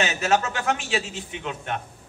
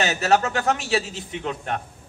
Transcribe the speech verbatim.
della propria famiglia di difficoltà.